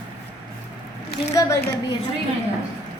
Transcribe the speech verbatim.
Ginger burger भी है।